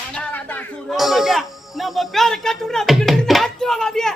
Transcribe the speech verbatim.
நம்ம பேரை கட்டுனா அப்படி ஆச்சுவாங்க அப்படியே